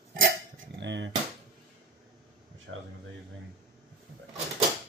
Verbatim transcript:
in there. Which housing was I using?